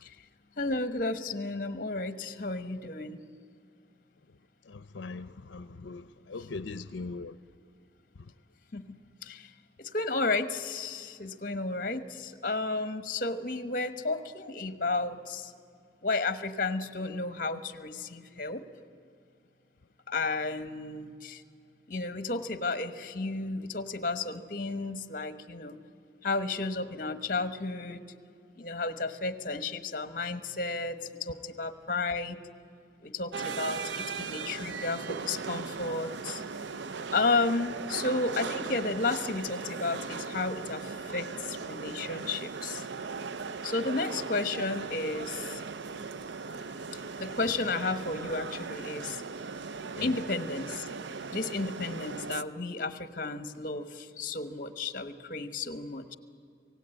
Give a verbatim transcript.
Hello, good afternoon. I'm all right. How are you doing? I'm fine. I'm good. I hope your day is going well. It's going all right. It's going all right. Um, so we were talking about why Africans don't know how to receive help, and you know, we talked about a few. We talked about some things like you know how it shows up in our childhood. You know how it affects and shapes our mindsets. We talked about pride. We talked about it being a trigger for discomfort. Um, so I think yeah, the last thing we talked about is how it affects relationships. So the next question is the question I have for you actually is independence. This independence that we Africans love so much, that we crave so much.